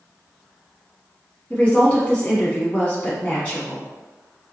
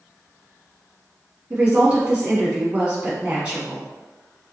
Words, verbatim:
The result of this interview was but natural.